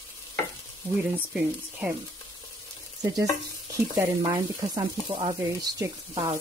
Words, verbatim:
wooden spoons. Okay, so just keep that in mind, because some people are very strict about